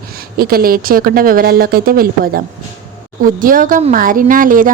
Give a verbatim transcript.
ఇక లేట్ చేయకుండా వివరాల్లోకి అయితే వెళ్ళిపోదాం. ఉద్యోగం మారినా లేదా